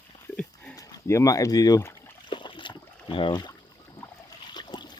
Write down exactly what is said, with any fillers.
เยอะมาก เอฟ ซี ดูนะครับ